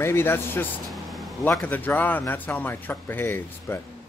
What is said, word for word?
Maybe that's just luck of the draw and that's how my truck behaves, but